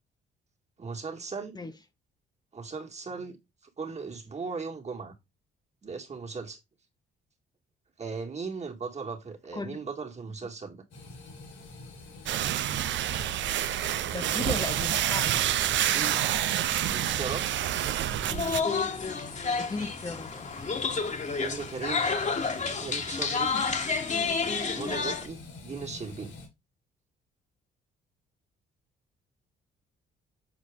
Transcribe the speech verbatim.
مسلسل. ماشي. مسلسل في كل أسبوع يوم جمعة، ده اسم المسلسل. آه مين البطلة في... آه كله. مين بطلة المسلسل ده؟ ده جديد ولا قديم؟ اختيارات. اديني اختيارات. ياسر كريم، أحمد صبري، منى زكي، دينا الشربيني.